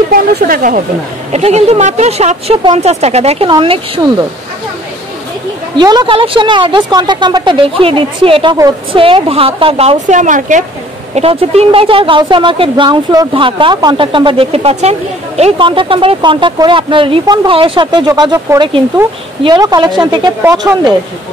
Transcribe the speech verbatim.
পনেরোশো টাকা হবে না, এটা কিন্তু মাত্র সাতশো পঞ্চাশ টাকা। দেখেন অনেক সুন্দর। ইয়েলো কালেকশনের অ্যাড্রেস কন্ট্যাক্ট নাম্বারটা দেখিয়ে দিচ্ছি। এটা হচ্ছে ঢাকা গাউসিয়া মার্কেট, এটা হচ্ছে তিন বাই চার Gausia market, ground floor, Dhaka. Contact number দেখতে পাচ্ছেন। এই কন্ট্যাক্ট নাম্বারে কন্ট্যাক্ট করে আপনারা রিপন ভাইয়ের সাথে যোগাযোগ করে কিন্তু ইয়েলো কালেকশন থেকে পছন্দের